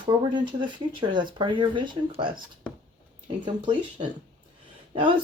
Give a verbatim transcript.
forward into the future. That's part of your vision quest and completion. Now,